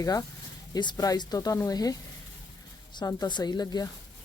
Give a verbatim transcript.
ਹੈਗਾ। ਇਸ ਪ੍ਰਾਈਸ ਤੋਂ ਤੁਹਾਨੂੰ ਇਹ ਸਾਨੂੰ ਤਾਂ ਸਹੀ ਲੱਗਿਆ।